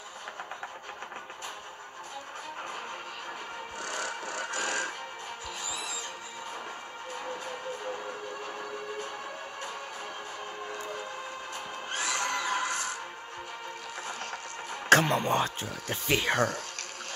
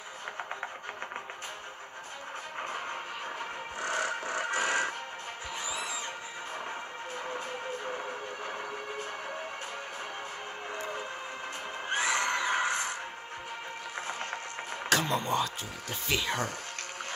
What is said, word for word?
Come on, Walter, defeat her.